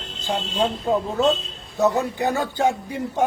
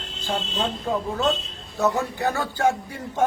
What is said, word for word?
সাত ঘন্টা অবরোধ। তখন কেন চার দিন